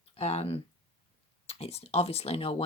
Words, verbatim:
Um, it's obviously no